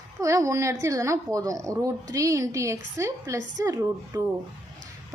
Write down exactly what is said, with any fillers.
இப்போ வேணால் ஒன்று எடுத்து எழுதுனா போதும். Root three into x plus root two.